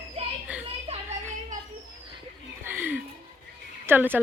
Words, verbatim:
চলো চলো